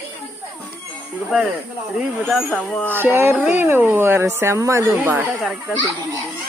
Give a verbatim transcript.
சரி ஒரு செம்ம இதுப்பா. கரெக்டா சொல்லிருக்கு.